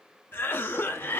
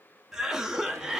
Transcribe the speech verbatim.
(no speech)